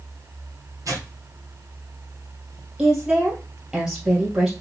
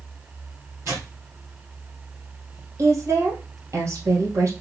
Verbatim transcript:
Is there? asked Betty, brush,